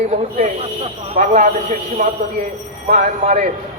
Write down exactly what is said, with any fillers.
এই মুহূর্তে বাংলাদেশের সীমান্ত দিয়ে মায়ানমারের